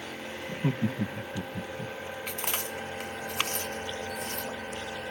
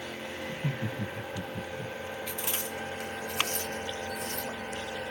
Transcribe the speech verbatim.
(no speech)